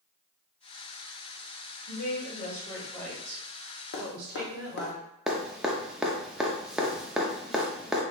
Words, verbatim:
He made a desperate fight, but was taken at last.